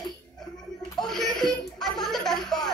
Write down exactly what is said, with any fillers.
Oh, seriously? I found the best spot.